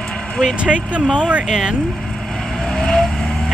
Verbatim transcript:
We take the mower in